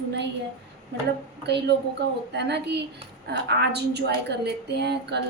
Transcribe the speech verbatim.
सुना ही है, मतलब कई लोगों का होता है ना कि आज इंजॉय कर लेते हैं, कल